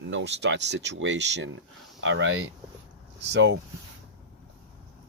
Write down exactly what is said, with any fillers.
no start situation. All right, so